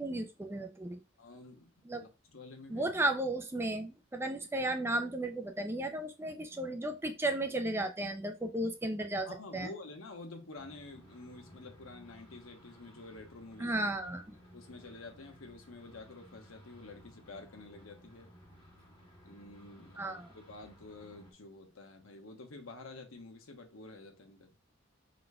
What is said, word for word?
भूली उसको भी मैं पूरी, मतलब लास्ट वाले में वो भी था वो उसमें, पता नहीं उसका यार नाम तो मेरे को पता नहीं यार, था उसमें एक स्टोरी जो पिक्चर में चले जाते हैं अंदर, फोटोज के अंदर जा हाँ हाँ सकते वो हैं। वाले ना, वो जो पुराने मूवीज, मतलब पुराने नाइन्टीज एटीज में जो रेट्रो मूवीज होती है, हाँ उसमें चले जाते हैं, फिर उसमें वो जाकर वो फंस जाती है, वो लड़की से प्यार करने लग जाती है। हम्म, हाँ। उसके बाद अ, जो होता है भाई, वो तो फिर बाहर आ जाती है मूवी से, बट वो रह जाता है अंदर।